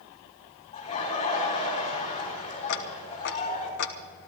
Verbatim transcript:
(no speech)